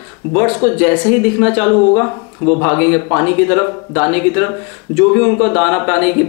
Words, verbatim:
Birds को जैसे ही दिखना चालू होगा वो भागेंगे पानी की तरफ, दाने की तरफ। जो भी उनका दाना पानी की